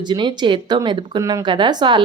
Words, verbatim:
సూజిని చేత్తో మెదుపుకున్నాం కదా, సో